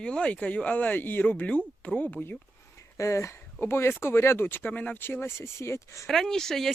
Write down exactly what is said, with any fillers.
Лайкаю, але і роблю, пробую. Е, обов'язково рядочками навчилася сіяти. Раніше я